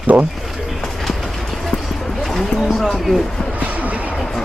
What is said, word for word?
Doon? Murage.